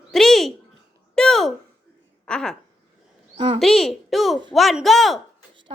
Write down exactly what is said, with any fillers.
Three two ఆహా three two one go.